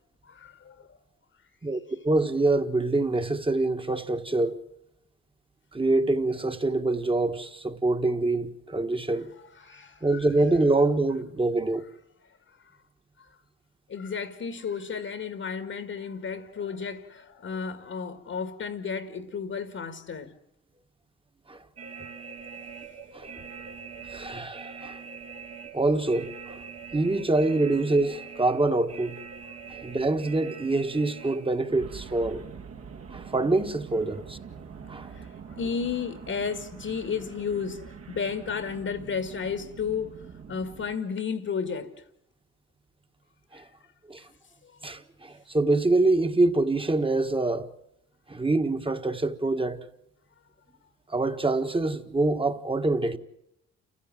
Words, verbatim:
Yeah, because we are building necessary infrastructure, creating sustainable jobs, supporting green transition, and generating long-term revenue. Exactly, social and environmental impact project uh, o- often get approval faster. Also, E V charging reduces carbon output. Banks get E S G score benefits for funding such projects. E S G is huge. Banks are under pressurized to uh, fund green project. So basically, if we position as a green infrastructure project, our chances go up automatically.